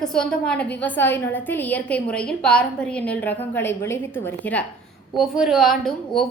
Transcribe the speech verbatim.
சொந்தமான விவசாய நிலத்தில் இயற்கை முறையில் பாரம்பரிய நெல் ரகங்களை விளைவித்து வருகிறார். ஒவ்வொரு ஆண்டும்